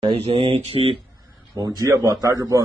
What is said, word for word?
E aí, gente, bom dia, boa tarde, boa